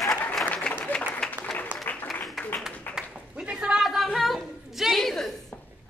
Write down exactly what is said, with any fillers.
We fix our eyes on who? Jesus.